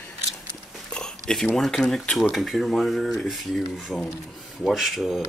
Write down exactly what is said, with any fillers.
If you want to connect to a computer monitor, if you've um, watched uh,